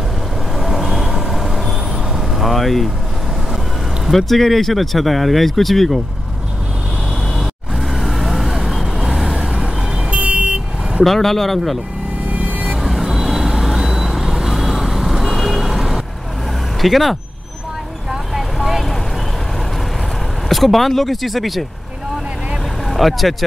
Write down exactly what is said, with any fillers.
भाई बच्चे का रिएक्शन अच्छा था यार गाइस, कुछ भी कहो। उठा लो उठा लो आराम से उठा लो, ठीक है ना। इसको बांध लो किस चीज से पीछे। अच्छा अच्छा